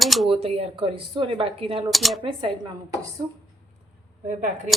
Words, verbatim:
ડો તૈયાર કરીશું અને બાકીના લોટને આપણે સાઈડમાં મૂકીશું. હવે ભાખરી